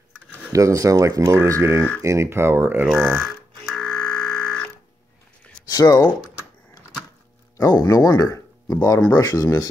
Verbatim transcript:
It doesn't sound like the motor's getting any power at all. So, oh, no wonder. The bottom brush is missing.